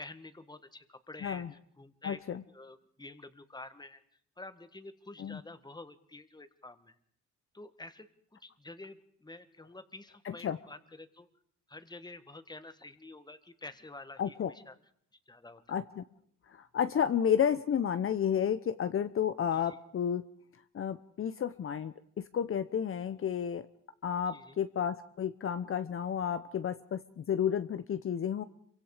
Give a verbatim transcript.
पहनने को बहुत अच्छे कपड़े हैं, हाँ, घूमता है एक अच्छा। अ, बीएमडब्ल्यू कार में है और आप देखेंगे खुश हुँ। ज़्यादा वह व्यक्ति है जो एक फ़ार्म में है। तो ऐसे कुछ जगह मैं कहूँगा पीस ऑफ माइंड अच्छा। की बात करें तो हर जगह वह कहना सही नहीं होगा कि पैसे वाला ही अच्छा। हमेशा कुछ ज़्यादा होता है। अच्छा। अच्छा, मेरा इसमें मानना ये है कि अगर तो जी, आप जी। अ, पीस ऑफ माइंड इसको कहते हैं कि जी, जी। आपके पास कोई काम-काज ना हो, आपके बस बस ज़रूरत भर की चीज़ें हों